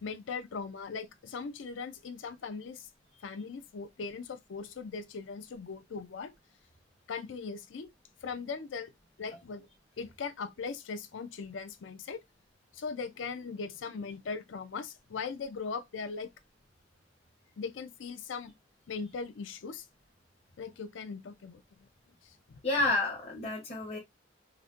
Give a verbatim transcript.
mental trauma. Like some children's in some families, family for, parents are forced their children to go to work continuously. From then the like what- it can apply stress on children's mindset, so they can get some mental traumas while they grow up. They are like they can feel some mental issues. Like you can talk about it, please. Yeah, that's a very